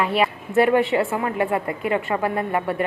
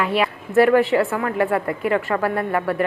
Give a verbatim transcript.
जरवर्षी असं म्हटलं जातं की रक्षाबंधनला भद्र